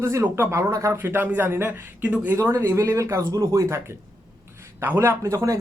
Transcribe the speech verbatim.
বলতেছি লোকটা ভালো না খারাপ সেটা আমি জানি না, কিন্তু এই ধরনের অ্যাভেলেবেল কাজগুলো হয়ে থাকে। তাহলে আপনি যখন